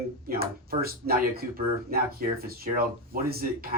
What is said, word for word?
you know, first Nadia Cooper, now Kierra Fitzgerald, what is it kind